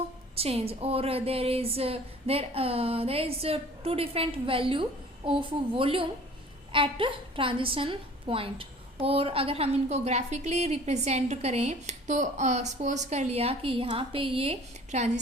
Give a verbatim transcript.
change, or uh, there is uh, there uh, there is uh, two different value of volume at transition point. और अगर हम इनको graphically represent करें तो suppose uh, कर लिया कि यहाँ पे ये ट्रांजिशन